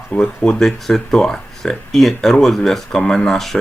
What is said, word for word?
виходить ситуація. І розв'язками нашої